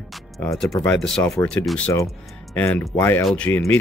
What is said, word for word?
uh, to provide the software to do so, and why L G and Media